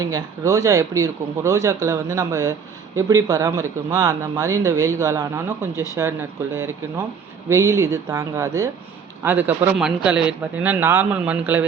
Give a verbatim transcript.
ரோஜா எப்படி இருக்கும், ரோஜாக்களை வந்து நம்ம எப்படி பராமரிக்கணுமோ அந்த மாதிரி இந்த வெயில் காலம் ஆனாலும் கொஞ்சம் ஷேட் நெட்டுக்குள்ளே இறக்கணும். வெயில் இது தாங்காது. அதுக்கப்புறம் மண் கலவை பார்த்திங்கன்னா நார்மல் மண் கலவை